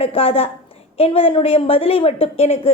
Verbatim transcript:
நடக்காதா என்பதனுடைய பதிலை மட்டும் எனக்கு